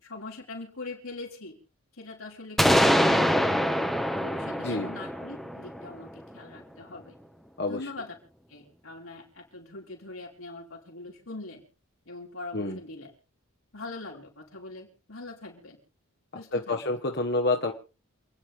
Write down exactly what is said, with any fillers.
সমস্যাটা আমি করে ফেলেছি সেটা তো আসলে ভবিষ্যতে জি। যেন না করি দিকটাও আমাকে খেয়াল রাখতে হবে। অবশ্যই। ধন্যবাদ আপনাকে। কারণ আ এত ধৈর্য ধরে আপনি আমার কথাগুলো শুনলেন এবং পরামর্শ হুম। দিলেন। ভালো লাগলো কথা বলে। ভালো থাকবেন, সুস্থ আপনাকে থাকবেন। অসংখ্য ধন্যবাদ। আম